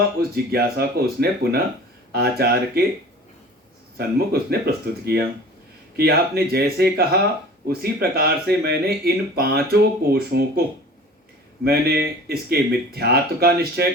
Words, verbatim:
उस जिज्ञासा को उसने पुनः आचार्य के सन्मुख उसने प्रस्तुत किया कि आपने जैसे कहा उसी प्रकार से मैंने इन पांचों कोशों को मैंने इसके मिथ्यात्व का निश्चय